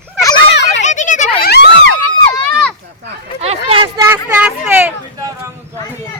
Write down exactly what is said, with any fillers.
আস্তে আস্তে আস্তে আস্তে